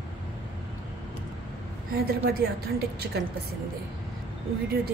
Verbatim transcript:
Hyderabadi authentic chicken पसंद है। Video